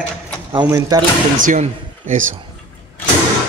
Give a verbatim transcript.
Aumentar la tensión, eso.